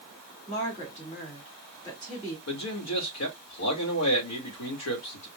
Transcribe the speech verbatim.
Margaret demurred, but Tibby... But Jim just kept plugging away at me between trips